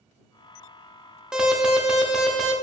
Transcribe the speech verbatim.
(no speech)